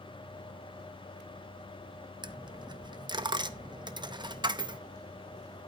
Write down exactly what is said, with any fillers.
(no speech)